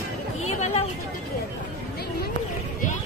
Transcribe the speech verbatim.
ये वाला